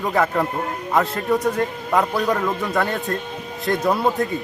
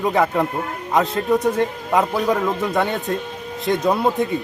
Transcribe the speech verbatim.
রোগে আক্রান্ত। আর সেটি হচ্ছে যে তার পরিবারের লোকজন জানিয়েছে সে জন্ম থেকেই